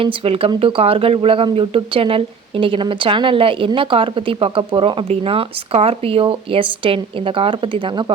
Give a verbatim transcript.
Friends, welcome to கார்கள் உலகம் YouTube channel. இன்றைக்கி நம்ம சேனலில் என்ன கார் பற்றி பார்க்க போகிறோம் அப்படின்னா, ஸ்கார்பியோ எஸ் டென் இந்த கார் பற்றி தாங்க